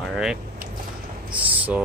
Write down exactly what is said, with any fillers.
Alright, so